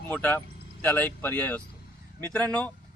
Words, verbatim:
मोठा त्याला एक पर्याय असतो. मित्रांनो,